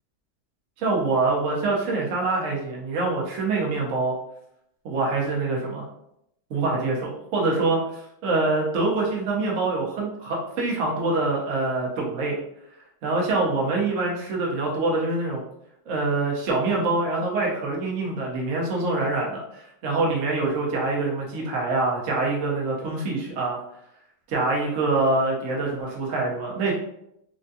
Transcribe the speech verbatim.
像我，我是要吃点沙拉还行，你让我吃那个面包，我还是那个什么无法接受。或者说，呃，德国其实它面包有很很非常多的呃种类，然后像我们一般吃的比较多的就是那种呃小面包，然后它外壳硬硬的，里面松松软软的，然后里面有时候夹一个什么鸡排啊，夹一个那个吞 fish 啊，夹一个别的什么蔬菜什么那